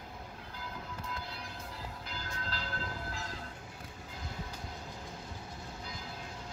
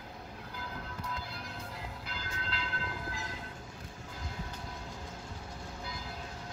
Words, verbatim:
(no speech)